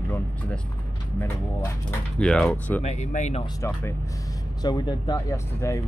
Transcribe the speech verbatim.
run to this middle wall actually. Yeah, so it, may, it may not stop it. So we did that yesterday.